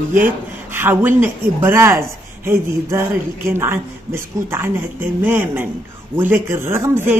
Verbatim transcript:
حاولنا إبراز هذه الظاهرة اللي كان عن مسكوت عنها تماما، ولكن رغم ذلك